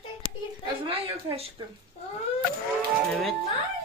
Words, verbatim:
Azra yok aşkım. Evet.